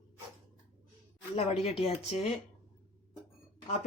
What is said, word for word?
நல்லா வடிகட்டியாச்சு.